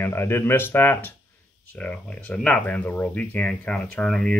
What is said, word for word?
And I did miss that. So, like I said, not the end of the world. You can kind of turn them.